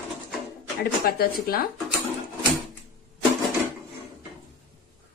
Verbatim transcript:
அடுப்பு பத்த வச்சுக்கலாம்.